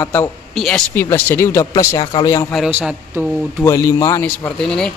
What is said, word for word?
atau I S P plus, jadi udah plus ya. Kalau yang Vario seratus dua puluh lima nih seperti ini nih